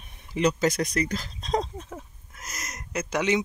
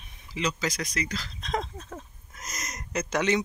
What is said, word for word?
los pececitos. Está limpiando